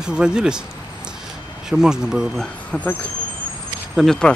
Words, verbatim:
Освободились, еще можно было бы, а так, да меня спрашивают.